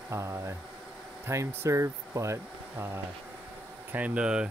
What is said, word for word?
uh, time serve, but uh, kind of